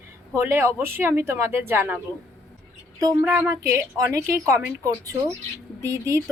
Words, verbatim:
হলে অবশ্যই আমি তোমাদের জানাবো। তোমরা আমাকে অনেকেই কমেন্ট করছো, দিদি